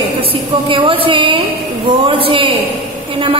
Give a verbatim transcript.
તો સિક્કો કેવો છે? ગોળ છે. એનામાં